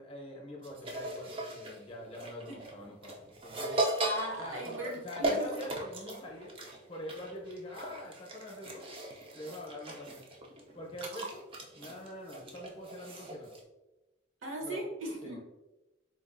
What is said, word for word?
É a minha próxima pergunta, já já nós vamos falar no palco. Ah, é verdade. Por ejemplo, alguien diga, ah, está con acento. Dejo hablar más. Porque después, no, no, no, no, solo puedo ser la misma. Ah, sí. Sí.